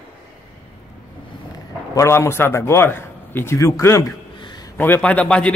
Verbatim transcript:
Bora lá, moçada, agora. A gente viu o câmbio. Vamos ver a parte da barra direita.